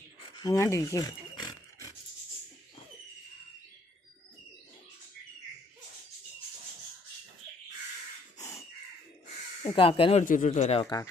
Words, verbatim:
അങ്ങാണ്ടിരിക്കും. കാക്കേനെ ഓടിച്ചിട്ടിട്ട് വരാമോ? കാക്ക